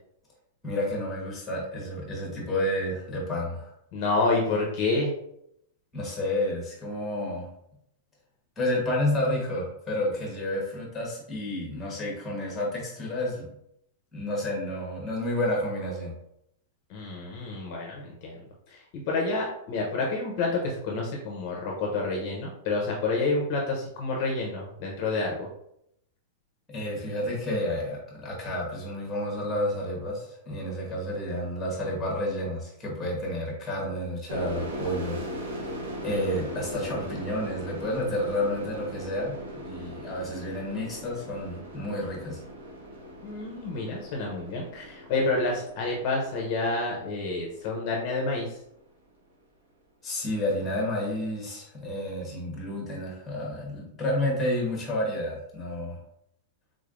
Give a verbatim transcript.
Mira que no me gusta ese, ese tipo de, de pan. No, ¿y por qué? No sé, es como... Pues el pan está rico, pero que lleve frutas y no sé, con esa textura es... No sé, no, no es muy buena combinación. Mm, bueno, entiendo. Y por allá, mira, por acá hay un plato que se conoce como rocoto relleno, pero o sea, por allá hay un plato así como relleno dentro de algo. Eh, fíjate que eh, acá pues son muy famosas las arepas y en ese caso serían las arepas rellenas que puede tener carne desmechada, pollo, eh, hasta champiñones, le puedes meter realmente lo que sea y a veces vienen mixtas, son muy ricas. Mm, mira, suena muy bien. Oye, pero las arepas allá eh, son de harina de maíz. Sí, de harina de maíz, eh, sin gluten, ah, realmente hay mucha variedad, no,